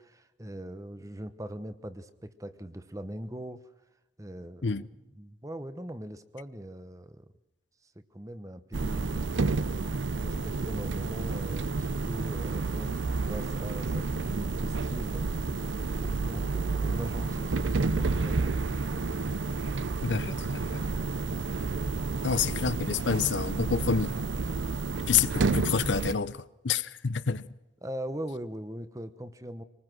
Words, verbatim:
Euh, je ne parle même pas des spectacles de flamenco. Euh, Mm. ouais, ouais, non, non, mais l'Espagne, euh, c'est quand même un pays que je respecte énormément, euh, surtout euh, grâce à sa culture festive. Donc, euh, l'Argentine, c'est c'est très très bien. D'accord, très bien. Non, c'est clair que l'Espagne, c'est un bon compromis. Et puis c'est beaucoup plus proche que la Thaïlande, quoi. Ah ouais, ouais, ouais, ouais, quand, quand tu as